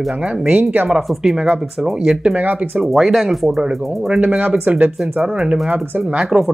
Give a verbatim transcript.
main camera fifty mega பிக்சலும் எட்டு mega pixel wide angle photo எடுக்கவும் ரெண்டு மெகா பிக்சல் டெப்த் சென்சாரும் ரெண்டு மெகா பிக்சல் மேக்ரோ